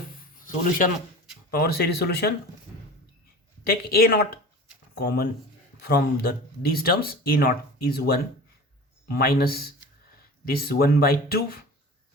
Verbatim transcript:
solution, power series solution, take A naught common from the these terms. A naught is one minus this one by two